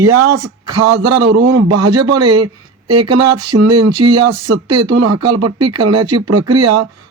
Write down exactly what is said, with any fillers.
याच खासदारांवरून भाजपने एकनाथ शिंदेंची या सत्तेतून हकालपट्टी करण्याची प्रक्रिया